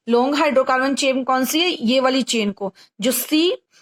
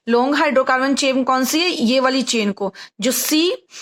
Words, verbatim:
long hydrocarbon chain कौन सी है, ये वाली चेन को, जो सी